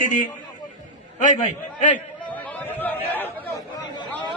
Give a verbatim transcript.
દીધી. ઓય ભાઈ એ